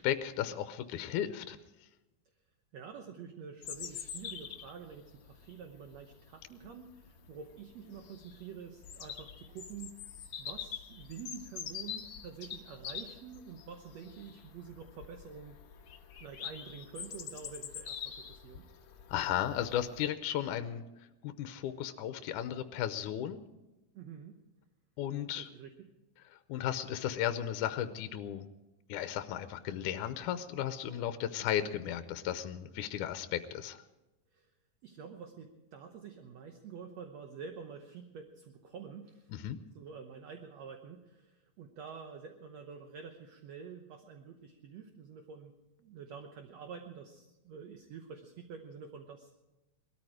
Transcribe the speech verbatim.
Feedback, das auch wirklich hilft? Ja, das ist natürlich eine strategisch schwierige Frage. Da gibt es ein paar Fehler, die man leicht tappen kann. Worauf ich mich immer konzentriere, ist einfach zu gucken, was will die Person tatsächlich erreichen und was denke ich, wo sie noch Verbesserungen vielleicht einbringen könnte, und darauf werde ich dann erstmal fokussieren. Aha, also du hast direkt schon einen guten Fokus auf die andere Person Mhm. und Richtig, richtig. und hast ist das eher so 'ne Sache, die du, ja, ich sage mal, einfach gelernt hast oder hast du im Lauf der Zeit gemerkt, dass das 'n wichtiger Aspekt ist? Ich glaube, was mir da tatsächlich am meisten geholfen hat, war selber mal Feedback zu bekommen Mhm. zu, äh, meinen eigenen Arbeiten. Und da merkt man dann doch relativ schnell, was einem wirklich hilft, im Sinne von, äh, damit kann ich arbeiten, das, äh, ist hilfreiches Feedback im Sinne von, das